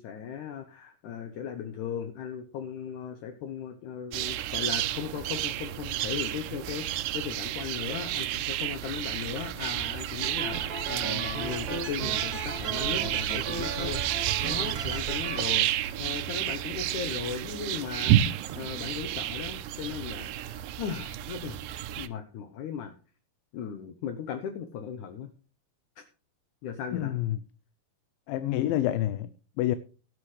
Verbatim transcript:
sẽ, ờ, trở lại bình thường, anh không, ơ, sẽ không, ơ, ơ, gọi là, không không không không không thể hiện cái cái cái cái tình cảm của anh nữa, anh sẽ không quan tâm đến bạn nữa. À, anh chỉ muốn là, ờ, người trước tiên là các bạn nói nhất là để cho nó thôi. Đó, thì anh cũng nói rồi, ờ, sau đó bạn cũng ô kê rồi, nhưng mà, ờ, bạn vẫn sợ đó, cho nên là rất là mệt mỏi mà, ừm, mình cũng cảm thấy có một phần ân hận á. Giờ sao vậy ta? Ừm, em nghĩ là vậy nè, bây giờ